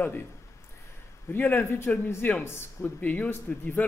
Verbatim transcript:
studied. Real and future museums could be used to develop